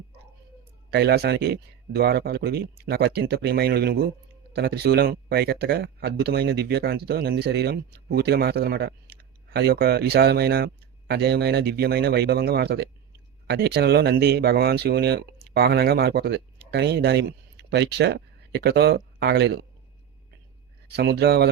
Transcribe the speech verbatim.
కైలాసానికి ద్వారపాలకుడివి, నాకు అత్యంత ప్రియమైనవి నువ్వు. తన త్రిశూలం పైకెత్తగా అద్భుతమైన దివ్యకాంతితో నంది శరీరం పూర్తిగా మారుతుంది అనమాట. అది ఒక విశాలమైన అజయమైన దివ్యమైన వైభవంగా మారుతుంది. అదే క్షణంలో నంది భగవాన్ శివుని వాహనంగా మారిపోతుంది. కానీ దాని పరీక్ష ఇక్కడతో ఆగలేదు. సముద్ర